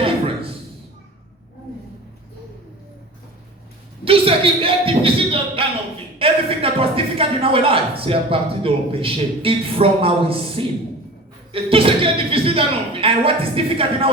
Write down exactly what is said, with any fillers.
conference. Tout ce qui est difficile dans nos vies. Everything that was difficult in our life. C'est à partir de nos péchés. It's from our sin. Et tout ce qui est difficile dans nos vies. And what is difficult in our